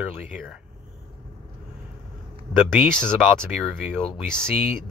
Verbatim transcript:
clearly here. The beast is about to be revealed. We see